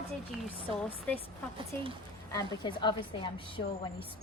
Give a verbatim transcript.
Did you source this property? Um, because obviously I'm sure when you